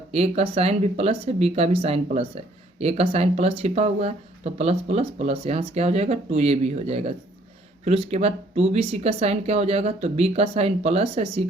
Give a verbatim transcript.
ए का साइन भी प्लस है, बी का भी साइन प्लस है, ए का साइन प्लस छिपा हुआ है तो प्लस प्लस प्लस यहाँ से क्या हो जाएगा टू ए बी हो जाएगा। फिर उसके बाद टू बी सी का साइन क्या हो जाएगा, तो बी का साइन प्लस है, सी